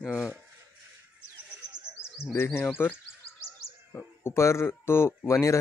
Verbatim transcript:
देखें यहाँ पर ऊपर तो वन ही